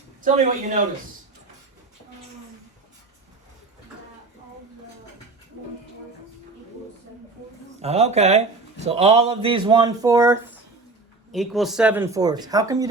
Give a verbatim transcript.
Tell me what you notice. Um, that all the one-fourths equals seven-fourths. Okay. So all of these one-fourths equals seven-fourths. How come you